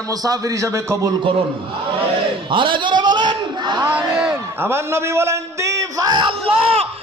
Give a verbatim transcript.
মুসাফির হিসেবে কবুল করুন। আরে জোরে বলেন আমিন। আমার নবী বলেন দি ফায় আল্লাহ